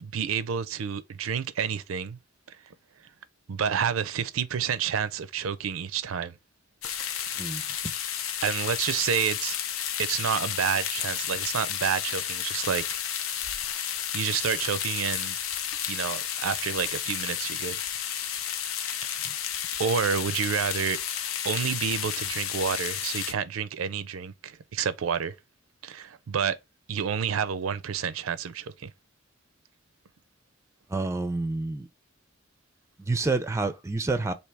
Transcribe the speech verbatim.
be able to drink anything, but have a fifty percent chance of choking each time. Mm. And let's just say it's it's not a bad chance. Like, it's not bad choking. It's just like you just start choking and, you know, after like a few minutes you're good. Or would you rather only be able to drink water, so you can't drink any drink except water, but you only have a one percent chance of choking? Um, you said how you said how